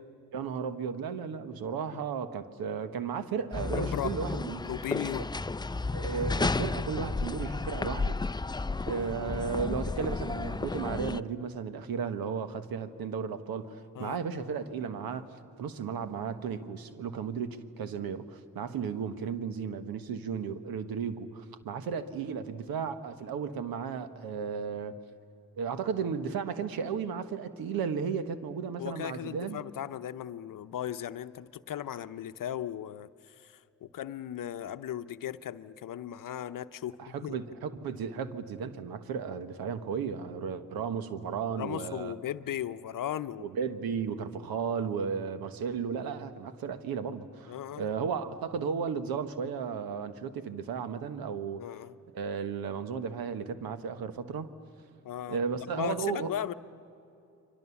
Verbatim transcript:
يا نهار ابيض، لا لا لا بصراحه كانت كان معاه فرقه مش كل واحد في الدور. روبينيو فرقه كل واحد في الدور يشوف فرقه لوحده. آه، لو هتتكلم مثلا عن عقدته مع ريال مدريد مثلا الاخيره اللي هو خد فيها اتنين دوري الابطال، معاه يا باشا فرقه تقيله. معاه في نص الملعب معاه توني كروس، لوكا مودريتش، كازاميرو. معاه في الهجوم كريم بنزيما، فينيسيوس جونيور، رودريجو. معاه فرقه تقيله. في الدفاع في الاول كان معاه آه اعتقد ان الدفاع ما كانش قوي. معاه فرقه تقيله اللي هي كانت موجوده هو مثلا كده مع كده الدفاع زيدان. بتاعنا دايما بايظ، يعني انت بتتكلم على ميليتاو و- وكان قبل روديجير كان كمان معاه ناتشو. حقبه حقبه حقبه زيدان كان معاك فرقه دفاعيا قويه، راموس وفاران و... راموس وبيبي وفاران و... وبيبي وكارفاخال ومارسيلو. لا لا كان معاك فرقه تقيله برضه. آه آه آه هو اعتقد هو اللي اتظلم شويه انشيلوتي في الدفاع عامه، او آه. آه، المنظومه الدفاعيه اللي كانت معاه في اخر فتره. آه. آه، بس طب هو ما هو سيبك بقى من